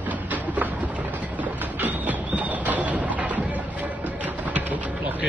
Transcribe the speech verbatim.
Ok.